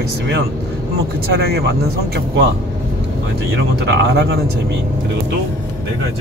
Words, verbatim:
있으면 한번 그 차량에 맞는 성격과 이제 이런 것들을 알아가는 재미, 그리고 또 내가 이제